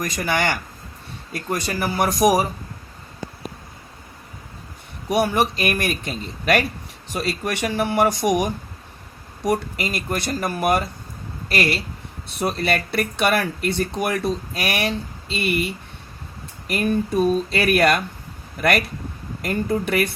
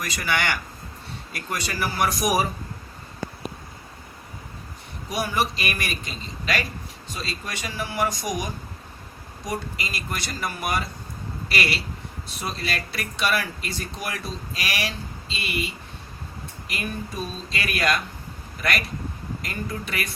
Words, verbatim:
Question आया। Equation number four को हम लोग ए में लिखेंगे, right. So equation number four put in equation number A. So electric current is equal to N E into area, right, into drift